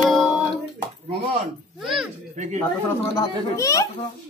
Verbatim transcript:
মামন দেখি হাত সরা সরা হাত দেখি